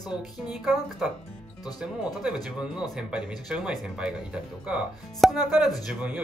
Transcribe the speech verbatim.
そう聞きに行かなくたとしても、例えば自分の先輩でめちゃくちゃ上手い先輩がいたりとか、少なからず自分より